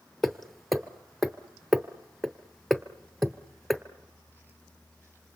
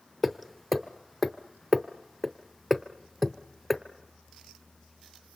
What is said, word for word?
(no speech)